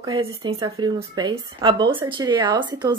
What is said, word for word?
resistência a frio nos pés. A bolsa eu tirei a alça e tô